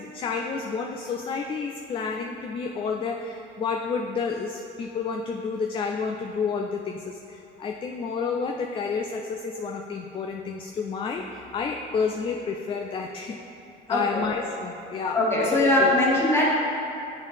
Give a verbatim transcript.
child was born, the society is planning to be all the, what would the people want to do, the child want to do all the things. I think moreover the career success is one of the important things to my, I personally prefer that. uh, Okay. myself, yeah. Okay. So you have mentioned that